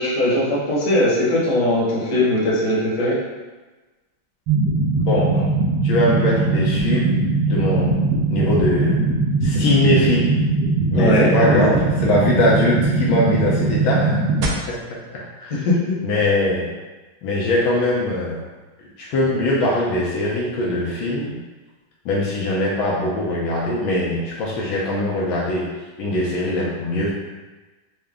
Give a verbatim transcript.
Je je suis en train de penser, euh, c'est quoi ton, ton film ou ta série préférée? Bon, tu vas un peu être déçu de mon niveau de cinéphile, mais c'est Ouais. pas grave, c'est la vie d'adulte qui m'a mis dans cet état. Mais, mais j'ai quand même, euh, je peux mieux parler des séries que de films, même si j'en ai pas beaucoup regardé, mais je pense que j'ai quand même regardé une des séries les mieux